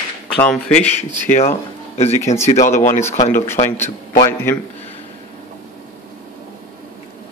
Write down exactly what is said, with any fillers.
clownfish. It's here. As you can see, the other one is kind of trying to bite him.